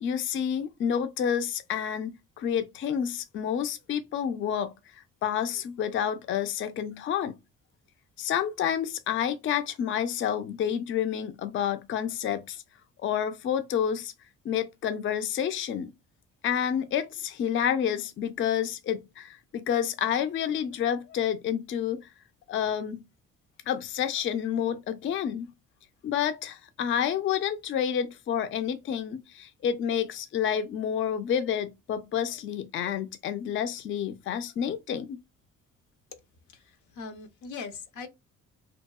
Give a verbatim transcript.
You see, notice, and create things most people walk past without a second thought. Sometimes I catch myself daydreaming about concepts or photos mid conversation, and it's hilarious because it because I really drifted into um, obsession mode again. But I wouldn't trade it for anything. It makes life more vivid, purposely, and endlessly fascinating. Um, yes, I